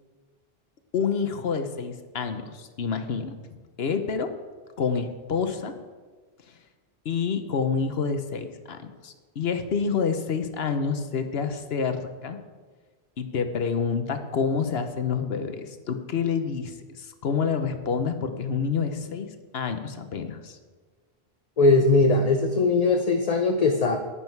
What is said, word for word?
Un hijo de seis años, imagínate, hétero, con esposa y con un hijo de seis años. Y este hijo de seis años se te acerca y te pregunta cómo se hacen los bebés. ¿Tú qué le dices? ¿Cómo le respondes? Porque es un niño de seis años apenas. Pues mira, ese es un niño de seis años que sabe.